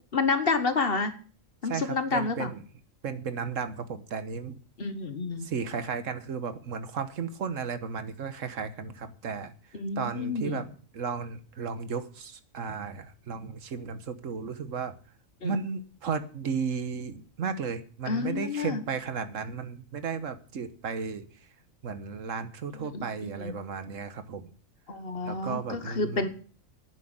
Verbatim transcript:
มันน้ำดำหรือเปล่าอะน้ำซุปใช่ครับน้ำดำหรือเปเป็นเป็นล่าเป็นเป็นน้ำดำครับผมแต่อันนี้อืมอืมสีคล้ายๆกันคือแบบเหมือนความเข้มข้นอะไรประมาณนี้ก็คล้ายๆกันครับแต่อืตอนที่แบบมลองลองยกอ่าลองชิมน้ำซุปดูรู้สึกว่าอืมมันพอดีมากเลยมัอ่นไม่ได้เค็มาไปขนาดนั้นมันไม่ได้แบบจืดไปเหมือนร้านทอืั่วๆไปมอืมอืมอะไรประมาณเนี้ยครับผมอ๋อแล้วก็แบบก็คือเป็น